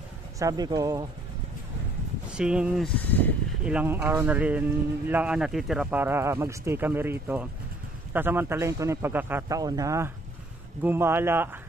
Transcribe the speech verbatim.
sabi ko, since ilang araw na rin lang ang natitira para magstay kami rito, sasamantalayin ko na yung pagkakataon na gumala